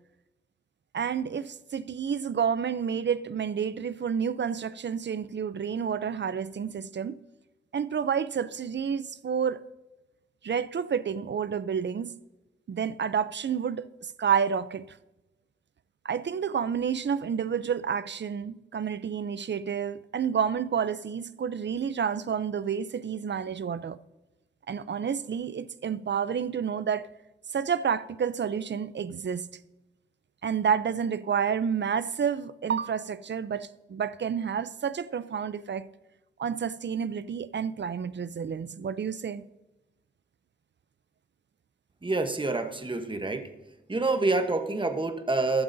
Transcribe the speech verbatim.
And if cities government made it mandatory for new constructions to include rainwater harvesting system and provide subsidies for retrofitting older buildings, then adoption would skyrocket. I think the combination of individual action, community initiative, and government policies could really transform the way cities manage water. And honestly, it's empowering to know that such a practical solution exists and that doesn't require massive infrastructure but, but can have such a profound effect on sustainability and climate resilience. What do you say? Yes, you're absolutely right. You know, we are talking about uh,